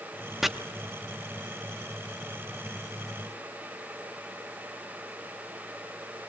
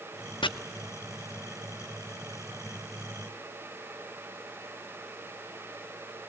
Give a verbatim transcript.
(no speech)